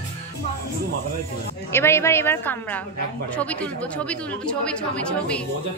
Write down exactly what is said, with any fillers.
এবার এবার এবার কামড়া, ছবি তুলবো ছবি তুলবো ছবি ছবি ছবি